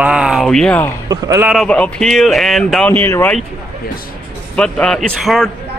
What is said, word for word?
Wow, yeah. A lot of uphill and downhill, right? Yes. But uh, it's hard